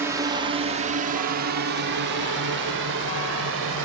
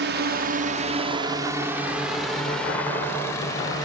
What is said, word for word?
(no speech)